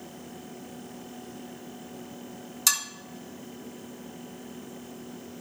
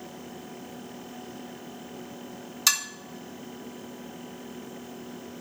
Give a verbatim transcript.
(no speech)